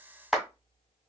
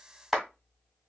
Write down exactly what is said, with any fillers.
(no speech)